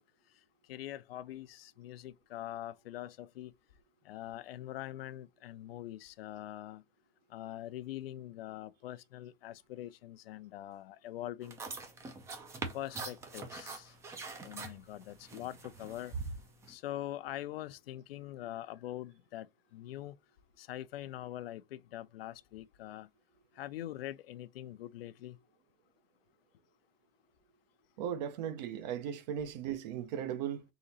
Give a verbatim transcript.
Career, hobbies, music, uh, philosophy, uh, environment, and movies, uh, uh, revealing uh, personal aspirations and uh, evolving perspectives. Oh my god, that's a lot to cover. So, I was thinking uh, about that new sci fi novel I picked up last week. Uh, have you read anything good lately? Oh, definitely. I just finished this incredible